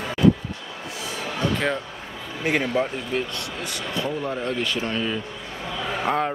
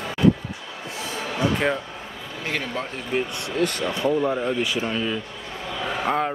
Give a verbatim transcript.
No cap. Making about this bitch. It's a whole lot of other shit on here. I